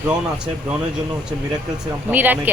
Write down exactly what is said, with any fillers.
ব্রন আছে, ব্রনের জন্য হচ্ছে মিরাকেল সিরামটা অনেক